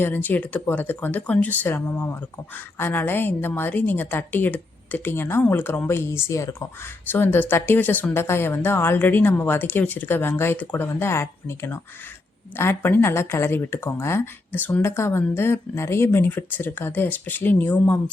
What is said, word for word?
எரிஞ்சு எடுத்து போகிறதுக்கு வந்து கொஞ்சம் சிரமமாக இருக்கும். அதனால் இந்த மாதிரி நீங்கள் தட்டி எடுத்துட்டிங்கன்னா உங்களுக்கு ரொம்ப ஈஸியாக இருக்கும். ஸோ இந்த தட்டி வச்ச சுண்டைக்காயை வந்து ஆல்ரெடி நம்ம வதக்கி வச்சுருக்க வெங்காயத்து கூட வந்து ஆட் பண்ணிக்கணும். ஆட் பண்ணி நல்லா கிளறி விட்டுக்கோங்க. இந்த சுண்டைக்காய் வந்து நிறைய பெனிஃபிட்ஸ் இருக்காது, எஸ்பெஷலி நியூ மாம்ஸ்